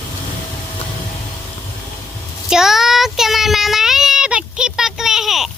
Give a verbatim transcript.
જો કે મારા મામા હે ને ભઠ્ઠી પકવે હે।